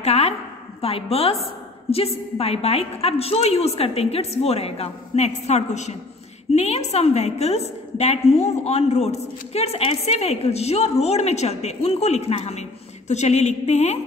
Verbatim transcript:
Car, bye बस, जिस bye bike आप जो यूज करते हैं किड्स वो रहेगा। Next third question, name some vehicles that move on roads. Kids ऐसे व्हीकल्स जो रोड में चलते हैं उनको लिखना है हमें। तो चलिए लिखते हैं,